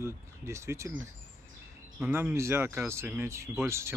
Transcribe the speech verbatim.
действительно, но нам нельзя, оказывается, иметь больше, чем